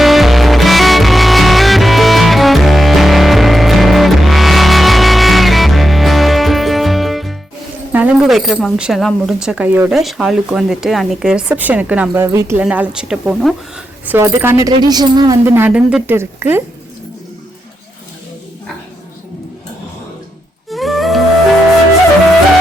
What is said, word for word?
நலங்கு வைக்கிற ஃபங்க்ஷன்லாம் முடிஞ்ச கையோட ஷாலுக்கு வந்துட்டு அன்றைக்கி ரிசப்ஷனுக்கு நம்ம வீட்டிலேருந்து அழைச்சிட்டு போகணும். ஸோ அதுக்கான ட்ரெடிஷனும் வந்து நடந்துட்டு இருக்குது.